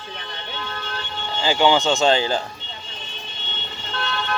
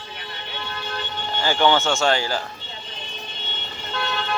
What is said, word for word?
Ecco Massasaila.